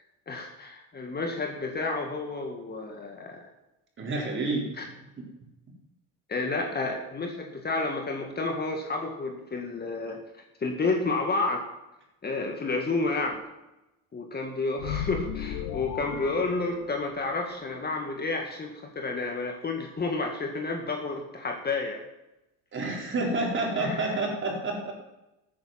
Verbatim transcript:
المشهد بتاعه هو و أمينة خليل. آه، لا، آه، المشهد بتاعه لما كان مجتمع هو واصحابه في في ال- في البيت مع بعض، آه، في العزومة يعني. وكان بيقول وكان بيقول له انت ما تعرفش انا بعمل ايه عشان خاطر انام، انا كل يوم عشان انام باخد حباية.